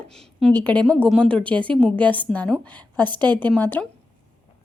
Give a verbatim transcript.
ఇంక ఇక్కడేమో గుమ్మం తుడిచేసి ముగ్గేస్తున్నాను. ఫస్ట్ అయితే మాత్రం